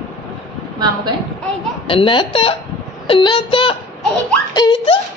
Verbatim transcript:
Vamos, ¿qué? Nata, Nata,